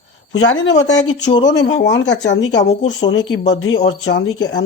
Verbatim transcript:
पुजारी ने बताया कि चोरों ने भगवान का चांदी का मुकुट, सोने की बद्धी और चांदी के